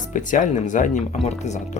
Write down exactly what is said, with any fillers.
спеціальним заднім амортизатором.